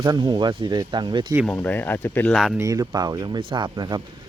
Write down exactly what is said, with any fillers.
ท่านหูว่าสิได้ตั้งเวทีหม่องใดอาจจะเป็นลานนี้หรือเปล่ายังไม่ทราบนะครับ